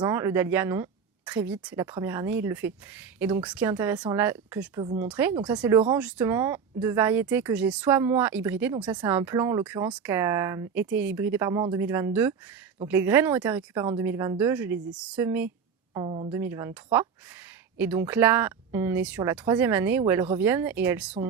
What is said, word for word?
Le dahlia, non. Très vite, la première année, il le fait. Et donc, ce qui est intéressant là, que je peux vous montrer, donc ça, c'est le rang justement de variétés que j'ai soit moi hybridées. Donc ça, c'est un plan, en l'occurrence, qui a été hybridé par moi en deux mille vingt-deux. Donc les graines ont été récupérées en deux mille vingt-deux. Je les ai semées en deux mille vingt-trois. Et donc là, on est sur la troisième année où elles reviennent et elles sont